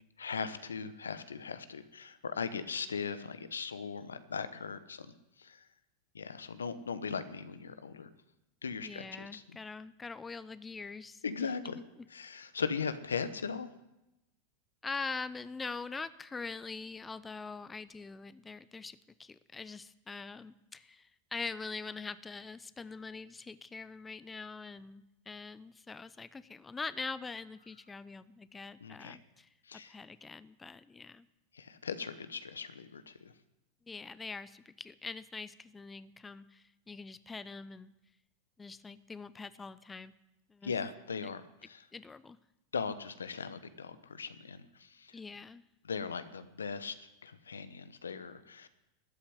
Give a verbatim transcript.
Have to, have to, have to, or I get stiff and I get sore, my back hurts, and yeah, so don't don't be like me when you're older. Do your Yeah, stretches. gotta gotta oil the gears. Exactly. So do you have pets at all? Um, no, not currently, although I do, and they're they're super cute. I just um I didn't really want to have to spend the money to take care of them right now, and and so I was like, okay, well, not now, but in the future, I'll be able to get uh, Okay. a pet again. But yeah, Yeah, pets are a good stress reliever too. yeah, they are super cute, and it's nice because then they can come, you can just pet them, and they're just like they want pets all the time. And it's Yeah, they like are. adorable. Dogs, especially, I'm a big dog person, and Yeah. they're like the best companions. They're